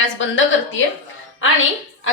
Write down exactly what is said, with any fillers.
gas बंद करते आणि